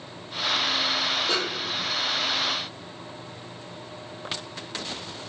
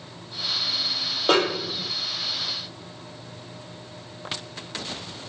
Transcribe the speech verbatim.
(no speech)